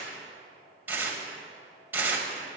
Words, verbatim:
(no speech)